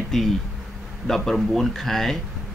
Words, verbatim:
ตีดับประมูลขาย